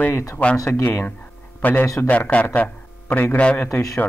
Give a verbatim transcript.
Wait once again. Паляйся удар, карта. Проиграю это еще